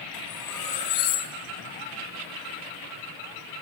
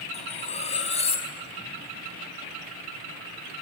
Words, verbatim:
(no speech)